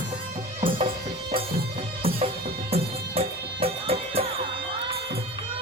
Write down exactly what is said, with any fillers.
(no speech)